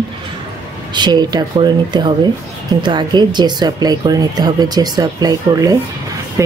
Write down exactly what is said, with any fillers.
সেইটা করে নিতে হবে। কিন্তু আগে জেসো অ্যাপ্লাই করে নিতে হবে। জেসো অ্যাপ্লাই করলে